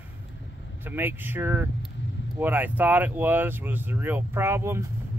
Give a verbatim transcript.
to make sure what I thought it was was the real problem.